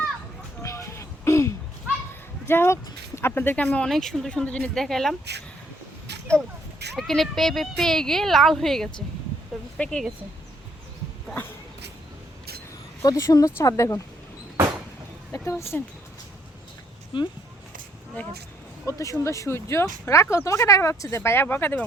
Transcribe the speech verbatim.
যাই হোক, আপনাদেরকে আমি অনেক সুন্দর সুন্দর জিনিস দেখাইলাম। এখানে পেয়ে পেয়ে গিয়ে লাল হয়ে গেছে, পেকে গেছে। কত সুন্দর ছাদ দেখুন, দেখতে পাচ্ছেন? হুম, দেখেন কত সুন্দর সূর্য। রাখো, তোমাকে দেখা যাচ্ছে যে ভাইয়া বকা দেবে।